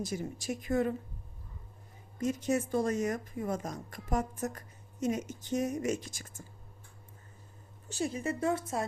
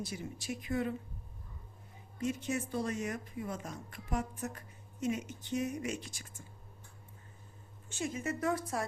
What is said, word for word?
zincirimi çekiyorum. Bir kez dolayıp yuvadan kapattık. Yine iki ve iki çıktım. Bu şekilde dört tane